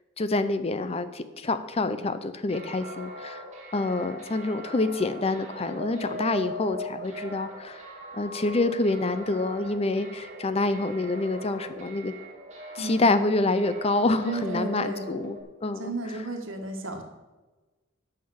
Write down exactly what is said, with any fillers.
就在那边哈，跳跳跳一跳就特别开心。呃，像这种特别简单的快乐，那长大以后才会知道，呃，其实这个特别难得，因为长大以后那个那个叫什么，那个期待会越来越高，对很难满对对，足，嗯。真的就会觉得小